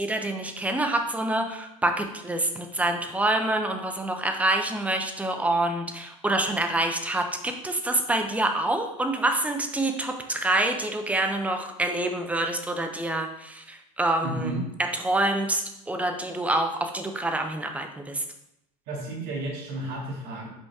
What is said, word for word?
Jeder, den ich kenne, hat so eine Bucketlist mit seinen Träumen und was er noch erreichen möchte und oder schon erreicht hat. Gibt es das bei dir auch? Und was sind die Top drei, die du gerne noch erleben würdest oder dir ähm, mhm. erträumst oder die du auch, auf die du gerade am Hinarbeiten bist? Das sind ja jetzt schon harte Fragen.